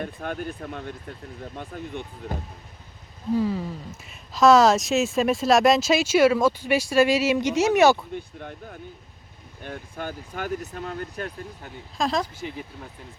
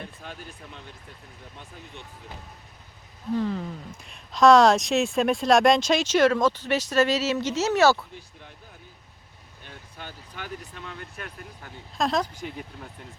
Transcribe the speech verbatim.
Sadece semaver isterseniz de masa yüz otuz lira. Hmm. Ha şeyse mesela ben çay içiyorum otuz beş lira vereyim gideyim yok. otuz beş liraydı hani eğer sadece, sadece semaver içerseniz hani hiçbir şey getirmezseniz